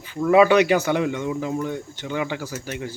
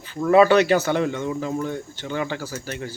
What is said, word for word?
ഫുള്ളായിട്ട് വയ്ക്കാൻ സ്ഥലമില്ല, അതുകൊണ്ട് നമ്മൾ ചെറുതായിട്ടൊക്കെ സെറ്റാക്കി വെച്ചു.